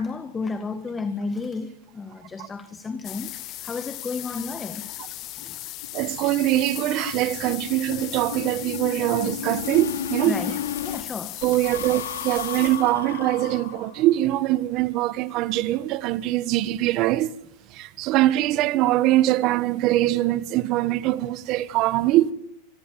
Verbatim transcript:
I'm all good, about to end my day uh, just after some time. How is it going on your end? It's going really good. Let's continue to the topic that we were uh, discussing. You know, Right. Yeah, sure. so yeah, the, yeah, women empowerment. Why is it important? You know, when women work and contribute, the country's G D P rise. So countries like Norway and Japan encourage women's employment to boost their economy.